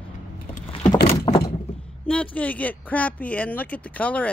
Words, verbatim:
Now it's going to get crappy, and look at the color.